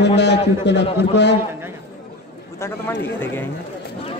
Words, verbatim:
Kita lakukan. Kita ketemu lagi kayaknya.